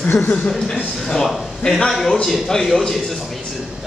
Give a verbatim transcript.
是吧？哎，那有解，到底有解是什么意思？